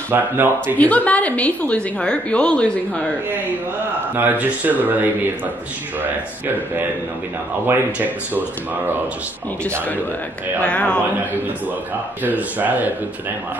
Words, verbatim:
But not because... You got mad at me for losing hope. You're losing hope. Yeah, you are. No, just to relieve me of like the stress. Go to bed and I'll be numb. I won't even check the scores tomorrow. I'll just I'll you be just done go to work. Yeah, wow. I, I won't know who wins the World Cup. If it was Australia, good for them. I,